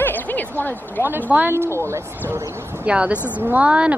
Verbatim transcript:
I think it's one of one of one, the tallest buildings. Yeah, this is one of